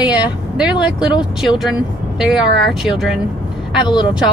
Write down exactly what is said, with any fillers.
Yeah, they're like little children. They are our children. I have a little child